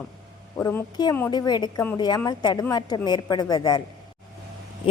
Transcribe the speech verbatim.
ஒரு முக்கிய முடிவு எடுக்க முடியாமல் தடுமாற்றம் ஏற்படுவதால்